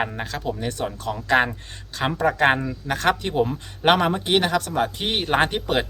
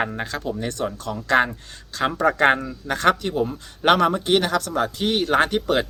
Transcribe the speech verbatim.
นะครับผมในส่วนของการค้ำประกันนะครับที่ผมเล่ามาเมื่อกี้นะครับสำหรับที่ร้านที่เปิด